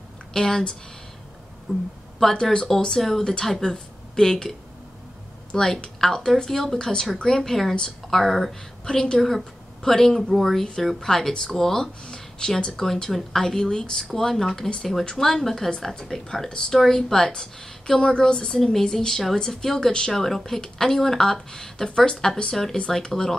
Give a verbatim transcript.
And but there's also the type of big, like, out there feel, because her grandparents are putting through her putting Rory through private school. She ends up going to an Ivy League school. I'm not going to say which one because that's a big part of the story, but Gilmore Girls is an amazing show. It's a feel-good show. It'll pick anyone up. The first episode is like a little